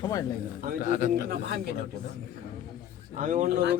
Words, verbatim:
সময় লাগে আমি অন্য